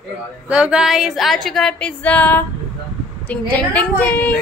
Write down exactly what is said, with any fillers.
So guys, आ चुका है pizza. टिंग टिंग टिंग टिंग।